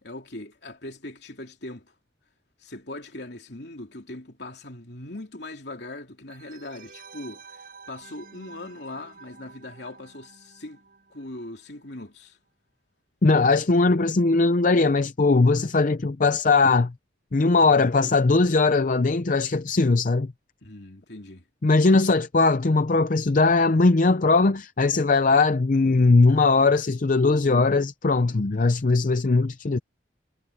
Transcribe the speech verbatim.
é o quê? A perspectiva de tempo. Você pode criar nesse mundo que o tempo passa muito mais devagar do que na realidade. Tipo, passou um ano lá, mas na vida real passou cinco, cinco minutos. Não, acho que um ano para cinco minutos não daria, mas, tipo, você fazer, tipo, passar em uma hora, passar doze horas lá dentro, acho que é possível, sabe? Hum, entendi. Imagina só, tipo, ah, eu tenho uma prova para estudar, é amanhã a prova, aí você vai lá, em uma hora, você estuda doze horas e pronto. Eu acho que isso vai ser muito utilizado.